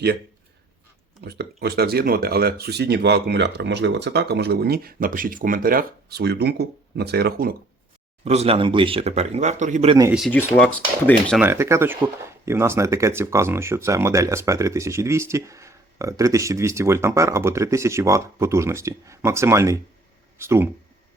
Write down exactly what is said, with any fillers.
є ось так, ось так з'єднувати, але сусідні два акумулятори. Можливо, це так, а можливо ні. Напишіть в коментарях свою думку на цей рахунок. Розглянемо ближче тепер інвертор гібридний ей сі джі Solax. Подивимося на етикеточку. І в нас на етикетці вказано, що це модель ес пі три тисячі двісті, три тисячі двісті вольт ампер або три тисячі ватт потужності. Максимальний струм